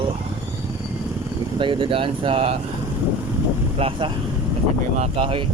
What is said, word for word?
Dito tayo dadaan sa plaza kasi may mga kahoy.